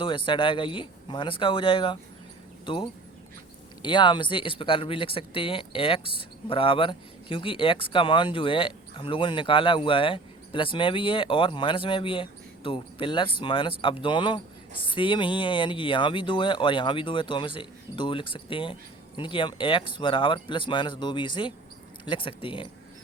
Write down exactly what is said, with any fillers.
तो इस साइड आएगा ये माइनस का हो जाएगा। तो या हम इसे इस प्रकार भी लिख सकते हैं x बराबर, क्योंकि x का मान जो है हम लोगों ने निकाला हुआ है प्लस में भी है और माइनस में भी है, तो प्लस माइनस अब दोनों सेम ही है, यानी कि यहाँ भी दो है और यहाँ भी दो है, तो हम इसे दो लिख सकते हैं, यानी कि हम x बराबर प्लस माइनस दो भी इसे लिख सकते हैं।